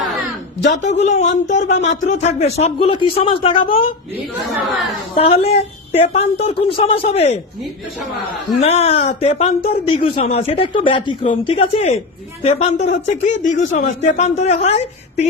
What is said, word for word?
যতগুলো অন্তর বা মাত্র থাকবে সবগুলো কি সমাস লাগাবো? তাহলে তেপান্তর কোন সমাস হবে? না, তেপান্তর দ্বিগু সমাস। এটা একটু ব্যতিক্রম, ঠিক আছে? তেপান্তর হচ্ছে কি দ্বিগু সমাস। তেপান্তরে হয়